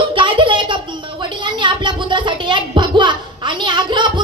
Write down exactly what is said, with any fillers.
काय दिलं? एका वडिलांनी आपल्या पुत्रासाठी एक भगवा आणि आग्रह